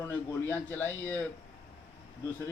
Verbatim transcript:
उन्होंने गोलियां चलाई। दूसरी